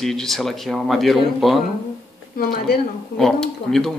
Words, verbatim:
E disse ela que a madeira ou um pano. Não, madeira não, comida ou um pano. Comida ou um